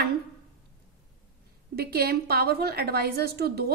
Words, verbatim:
became powerful advisors to those